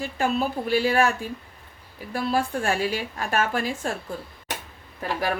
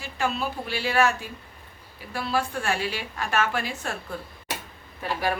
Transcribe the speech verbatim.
टम्म फुगलेले राहतील, एकदम मस्त झालेले. आता आपण हे सर्व करू. तर गरम